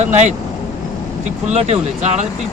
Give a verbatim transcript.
नाहीत ती खुल्लं ठेवले. झाडाची